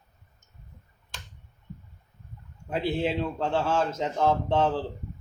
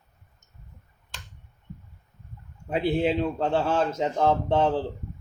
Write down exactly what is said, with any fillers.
పదిహేను పదహారు శతాబ్దాలలో